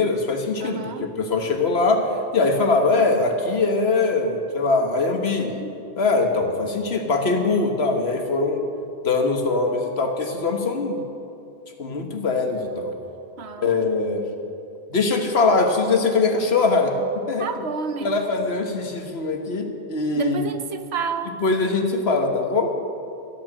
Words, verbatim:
Isso faz sentido, porque o pessoal chegou lá e aí falaram, é, aqui é, sei lá, Ayambi. É, então faz sentido, Pacaembu e tal. E aí foram dando os nomes e tal, porque esses nomes são, tipo, muito velhos e tal. Ah. É... Deixa eu te falar, eu preciso descer com a minha cachorra. Tá bom, amigo. Ela vai fazer um xixizinho aqui e... Depois a gente se fala. Depois a gente se fala, tá bom?